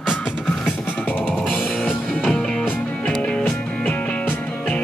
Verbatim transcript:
(no speech)